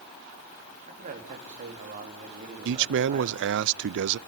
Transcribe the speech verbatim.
Each man was asked to designate